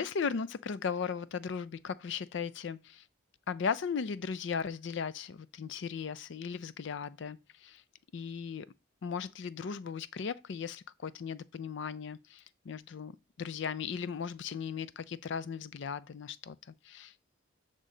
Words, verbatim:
Если вернуться к разговору вот о дружбе, как вы считаете, обязаны ли друзья разделять вот интересы или взгляды? И может ли дружба быть крепкой, если какое-то недопонимание между друзьями? Или, может быть, они имеют какие-то разные взгляды на что-то?